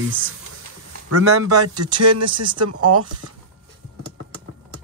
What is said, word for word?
Remember to turn the system off